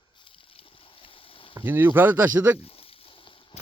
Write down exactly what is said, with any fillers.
Şimdi yukarı taşıdık.